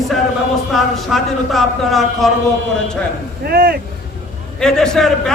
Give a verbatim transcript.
বিচার ব্যবস্থার স্বাধীনতা আপনারা খর্ব করেছেন। এদেশের